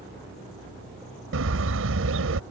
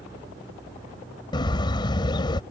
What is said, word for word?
(no speech)